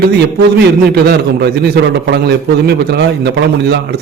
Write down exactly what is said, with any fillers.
இது எப்போதுமே இருந்துகிட்டே தான் இருக்கும். ரஜினி சாரோட படங்கள் எப்போதுமே பார்த்தீங்கன்னா இந்த படம் முடிஞ்சுதான் அடுத்த